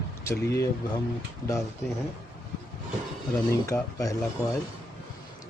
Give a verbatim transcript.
चलिए अब हम डालते हैं रनिंग का पहला कॉइल।